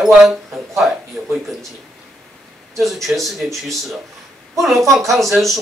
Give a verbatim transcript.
台湾很快也会跟进，这是全世界趋势啊，不能放抗生素。